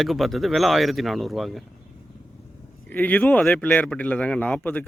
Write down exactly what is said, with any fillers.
அதுக்கு பார்த்தது விலை ஆயிரத்தி நானூறுரூவாங்க. இதுவும் அதே பிள்ளையார்பட்டியில் தாங்க. நாற்பதுக்கு